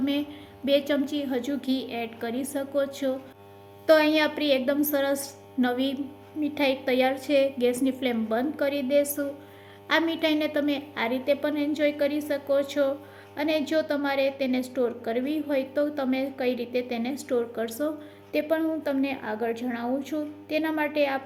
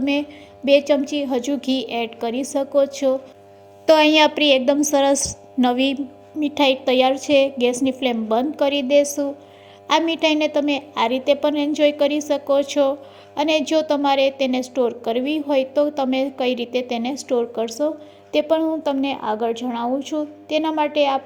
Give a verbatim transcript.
તમે બે ચમચી હજુ ઘી એડ કરી શકો છો। તો અહીં આપણી એકદમ સરસ નવી મીઠાઈ તૈયાર છે। ગેસની ફ્લેમ બંધ કરી દેશું। આ મીઠાઈને તમે આ રીતે પણ એન્જોય કરી શકો છો અને જો તમારે તેને સ્ટોર કરવી હોય તો તમે કઈ રીતે તેને સ્ટોર કરશો તે પણ હું તમને આગળ જણાવું છું। તેના માટે આપ